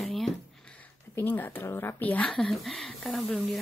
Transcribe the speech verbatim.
sebenarnya, tapi ini nggak terlalu rapi ya karena belum dirapiin.